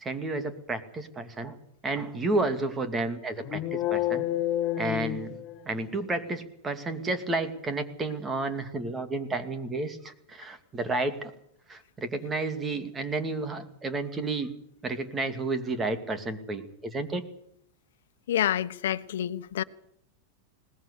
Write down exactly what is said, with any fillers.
send you as a practice person, and you also for them as a practice person. And I mean, two practice person just like connecting on login timing based the right recognize the, and then you ha- eventually recognize who is the right person for you, isn't it? Yeah, exactly. The